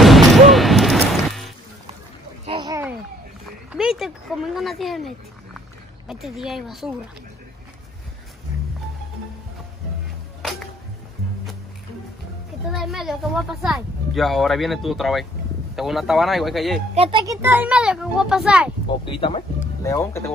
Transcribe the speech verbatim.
Jeje. ¿Viste que conmigo no tiene mete? Este día hay basura. Quita del medio que voy a pasar. Ya, ahora vienes tú otra vez. Tengo una tabana igual que ayer. Que te quites del medio que voy a pasar. Pues quítame, León, que te voy a